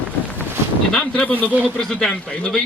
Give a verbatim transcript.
І нам треба нового президента. І новий